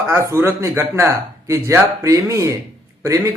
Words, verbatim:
આ સુરતની ઘટના કે જ્યાં પ્રેમીએ પ્રેમિક